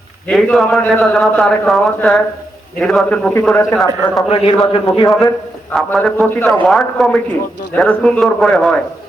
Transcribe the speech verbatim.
যেহেতু আমার নেতা জনাব তারেক রহমান সাহেব নির্বাচনমুখী করেছেন, আপনারা সকলে নির্বাচনমুখী হবেন। আপনাদের প্রতিটা ওয়ার্ড কমিটি যেন সুন্দর করে হয়।